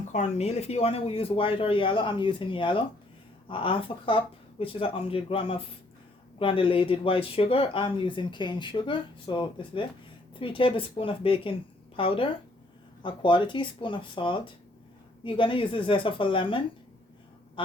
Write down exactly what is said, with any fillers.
cornmeal. If you want to use white or yellow, I'm using yellow. Uh, half a cup, which is a hundred gram of granulated white sugar. I'm using cane sugar. So this is it. Three tablespoons of baking powder, a quarter teaspoon of salt. You're gonna use the zest of a lemon.